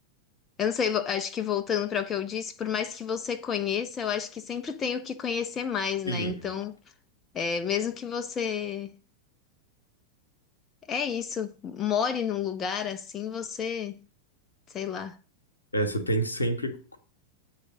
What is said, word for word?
Eu não sei, vo- acho que voltando para o que eu disse, por mais que você conheça, eu acho que sempre tem o que conhecer mais, né? Uhum. Então, é, mesmo que você é isso, more num lugar assim, você, sei lá. É, você tem sempre.